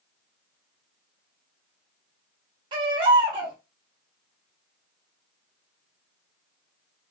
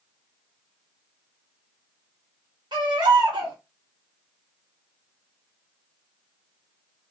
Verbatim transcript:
(no speech)